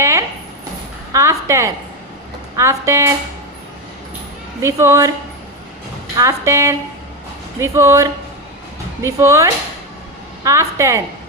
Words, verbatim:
after, after, before, after, before, before, after.